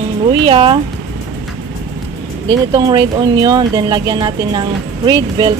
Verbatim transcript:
luya. Then itong red onion. Then lagyan natin ng red bell